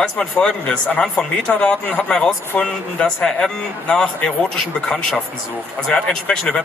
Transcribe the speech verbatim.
Weiß man Folgendes: Anhand von Metadaten hat man herausgefunden, dass Herr M. nach erotischen Bekanntschaften sucht. Also er hat entsprechende Web